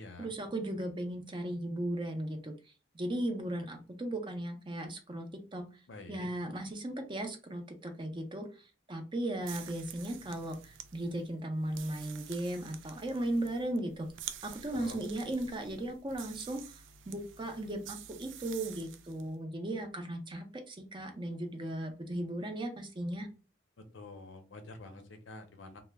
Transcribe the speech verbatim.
Iya. Terus aku juga pengen cari hiburan gitu. Jadi hiburan aku tuh bukan yang kayak scroll TikTok. Baik. Ya masih sempet ya scroll TikTok kayak gitu. Tapi ya biasanya kalau diajakin teman main game atau ayo main bareng gitu, aku tuh langsung Betul. iyain Kak. Jadi aku langsung buka game aku itu gitu. Jadi ya karena capek sih Kak dan juga butuh hiburan ya pastinya. Betul, wajar banget sih Kak, di mana